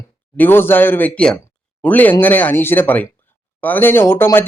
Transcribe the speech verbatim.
Divorce ആയ ഒരു വ്യക്തിയാണ്. പുള്ളി എങ്ങനെ അനീഷിനെ പറയും? പറഞ്ഞു കഴിഞ്ഞാൽ ഓട്ടോമാറ്റിക്